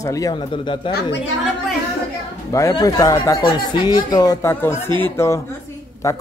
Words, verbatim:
Salía una de la tarde. Ah, pues ya, pues. Vaya pues, taconcito, taconcito.